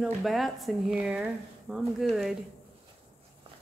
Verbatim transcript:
No bats in here. I'm good.